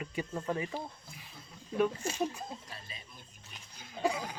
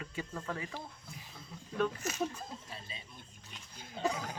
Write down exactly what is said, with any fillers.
Cute na pala ito. Lupit.